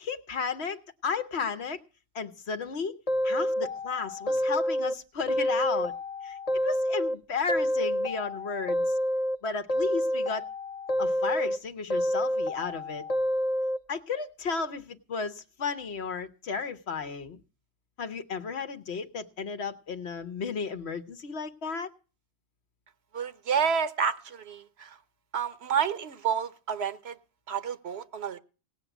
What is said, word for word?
He panicked, I panicked, and suddenly half the class was helping us put it out. It was embarrassing beyond words, but at least we got a fire extinguisher selfie out of it. I couldn't tell if it was funny or terrifying. Have you ever had a date that ended up in a mini emergency like that? Well, yes, actually. Um, mine involved a rented paddle boat on a lake.